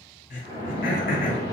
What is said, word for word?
(no speech)